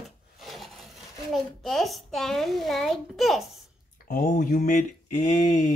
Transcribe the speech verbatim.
Like this, then like this. Oh, you made A.